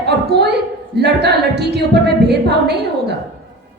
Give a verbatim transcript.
और कोई लड़का लड़की के ऊपर में भेदभाव नहीं होगा।